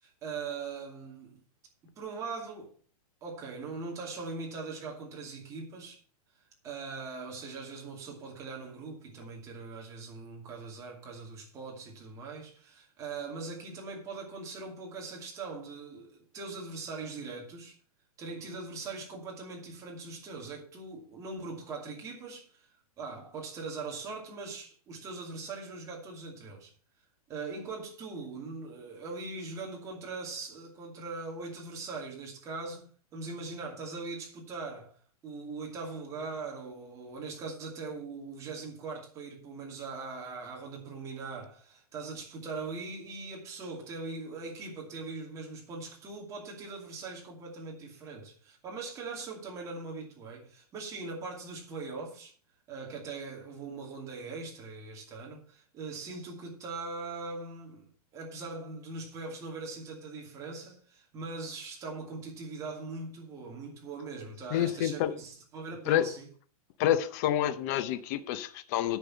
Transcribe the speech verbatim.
Ahm, por um lado, ok, não, não estás só limitado a jogar contra as equipas, ah, ou seja, às vezes uma pessoa pode calhar num grupo e também ter às vezes um, um bocado de azar por causa dos potes e tudo mais. Ah, mas aqui também pode acontecer um pouco essa questão de teus adversários diretos terem tido adversários completamente diferentes dos teus. É que tu, num grupo de quatro equipas, ah, podes ter azar ou sorte, mas os teus adversários vão jogar todos entre eles. Ah, enquanto tu, n- ali jogando contra, s- contra oito adversários, neste caso, vamos imaginar, estás ali a disputar o, o oitavo lugar, ou, ou neste caso até o vigésimo quarto para ir pelo menos à, à, à ronda preliminar, estás a disputar ali e a pessoa que tem ali, a equipa que tem ali os mesmos pontos que tu, pode ter tido adversários completamente diferentes. Pá, mas se calhar sou eu que também não me habituei. Mas sim, na parte dos playoffs, ah, que até houve uma ronda extra este ano, ah, sinto que está, hum, apesar de nos playoffs não haver assim tanta diferença, mas está uma competitividade muito boa, muito boa mesmo. Está, Sim, esta sim, pa- Champions vale a pena, pare- sim. parece que são as melhores equipas que estão